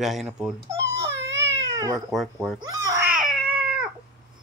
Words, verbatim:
Biyahe na po. Work, work, work.